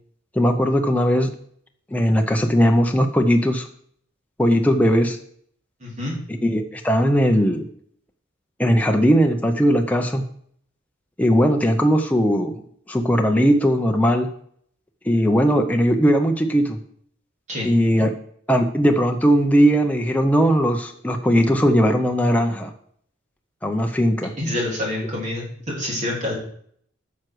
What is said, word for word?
Yo me acuerdo que una vez en la casa teníamos unos pollitos, pollitos bebés, Ujú. y estaban en el, en el jardín, en el patio de la casa. Y bueno, tenían como su, su corralito normal. Y bueno, era- yo, yo era muy chiquito. Sí. Y a- a- de pronto un día me dijeron, no, los, los pollitos se los llevaron a una granja, a una finca. Y se los habían comido. Se los hicieron caldo.